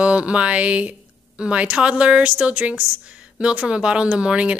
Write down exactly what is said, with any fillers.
So my my toddler still drinks milk from a bottle in the morning and